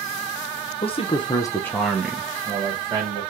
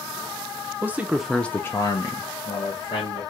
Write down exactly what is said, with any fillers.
Pussy prefers the charming, while our friend